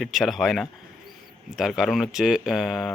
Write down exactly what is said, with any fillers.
ছাড়া হয় না। তার কারণ হচ্ছে